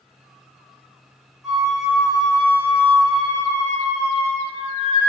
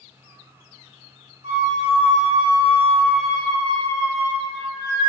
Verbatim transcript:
(no speech)